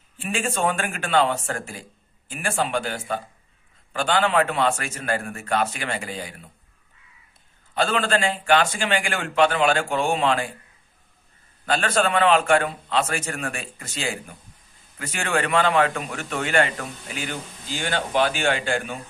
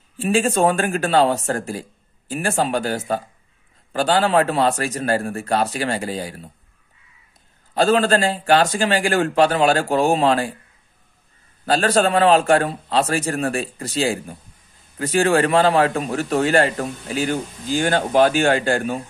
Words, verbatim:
ഇന്ത്യക്ക് സ്വാതന്ത്ര്യം കിട്ടുന്ന അവസരത്തിൽ ഇന്ത്യൻ സമ്പദ് വ്യവസ്ഥ പ്രധാനമായിട്ടും ആശ്രയിച്ചിട്ടുണ്ടായിരുന്നത് കാർഷിക മേഖലയായിരുന്നു. അതുകൊണ്ട് തന്നെ കാർഷിക മേഖല ഉൽപാദനം വളരെ കുറവുമാണ്. നല്ലൊരു ശതമാനം ആൾക്കാരും ആശ്രയിച്ചിരുന്നത് കൃഷിയായിരുന്നു. കൃഷി ഒരു വരുമാനമായിട്ടും ഒരു തൊഴിലായിട്ടും വലിയൊരു ജീവന ഉപാധിയായിട്ടായിരുന്നു